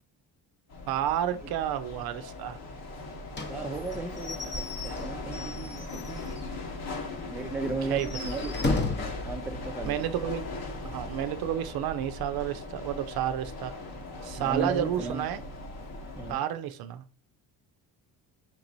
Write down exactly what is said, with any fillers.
यार क्या हुआ रिश्ता। यार होगा कहीं तो, ये मेरी नजर में क्या ही पता। मैंने तो कभी हाँ मैंने तो कभी सुना नहीं सागर रिश्ता, मतलब सार रिश्ता। साला जरूर सुना है, सार नहीं सुना।